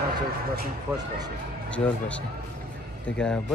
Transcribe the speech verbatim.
George Washington, first Washington. George Washington.